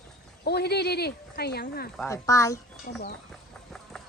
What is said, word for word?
โอ้ยดีดีดีไข่ยังค่ะไข่ปลายก็บอก